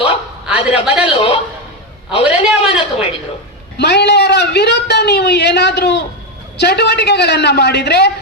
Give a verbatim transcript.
ಅದರ ಬದಲು ಅವರನ್ನೇ ಅಮಾನತು ಮಾಡಿದ್ರು. ಮಹಿಳೆಯರ ವಿರುದ್ಧ ನೀವು ಏನಾದ್ರೂ ಚಟುವಟಿಕೆಗಳನ್ನ ಮಾಡಿದ್ರೆ